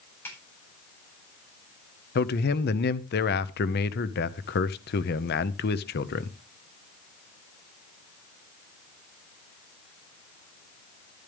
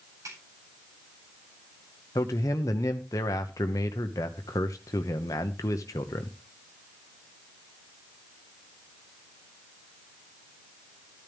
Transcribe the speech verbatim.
So to him the nymph thereafter made her death a curse to him and to his children.